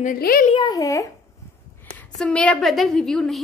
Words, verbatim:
ले लिया है। सो so, मेरा ब्रदर रिव्यू नहीं